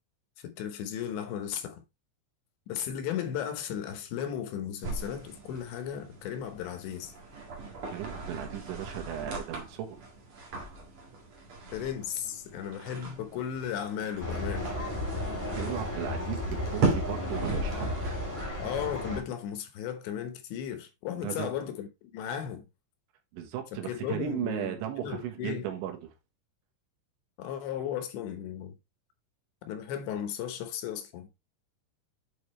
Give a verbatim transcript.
في التلفزيون لأحمد السقا. بس اللي جامد بقى في الأفلام وفي المسلسلات وفي كل حاجة كريم عبد العزيز. كريم عبد العزيز ده باشا، ده ده من صغره. برنس، أنا بحب كل أعماله بأمانة. كريم عبد العزيز بالكوميدي برضه ملوش حل. اه كان بيطلع في مسرحيات كمان كتير، واحمد لا سقا لا، برضو كان معاهم. بالظبط، بس فاكر كريم لهم دمه كده خفيف جدا ايه. برضه. اه هو اصلا انا بحبه على المستوى الشخصي اصلا.